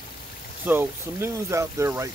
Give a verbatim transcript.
So some news out there right